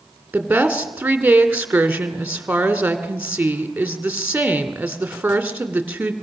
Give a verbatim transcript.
The best three-day excursion, as far as I can see, is the same as the first of the two